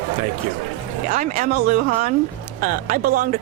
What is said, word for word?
Thank you. I'm Emma Lujan. Uh, I belong to